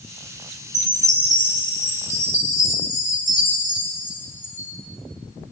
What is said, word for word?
(no speech)